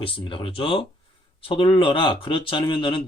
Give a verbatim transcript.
있습니다. 그렇죠? 서둘러라. 그렇지 않으면 너는